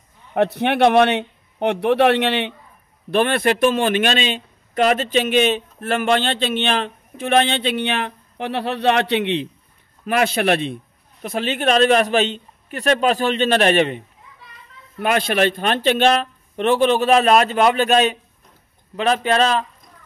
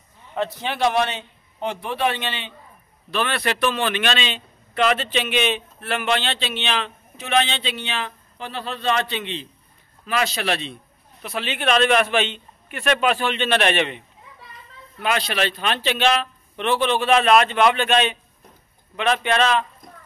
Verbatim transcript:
अच्छियां गवां ने और दुध वालियां ने, दोवें सिर तो मोंदियां ने, कद चंगे, लंबाइयां चंगियां, चुलाइयां चंगियां और नस्लजात चंगी माशाअल्लाह जी। तसल्ली करा दे व्यास भाई, किसी पासों उलझन ना रह जाए माशाअल्लाह जी। थान चंगा, रोग रोग का लाजवाब लगाए, बड़ा प्यारा